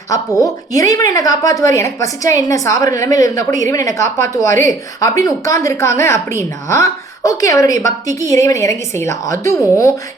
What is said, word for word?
அப்போ இறைவன் என்னை காப்பாற்றுவார், எனக்கு பசிச்சா என்ன, சாவர நிலைமையில இருந்தால் கூட இறைவன் என்னை காப்பாற்றுவார் அப்படின்னு உட்கார்ந்துருக்காங்க அப்படின்னா ஓகே, அவருடைய பக்திக்கு இறைவன் இறங்கி செய்யலாம். அதுவும்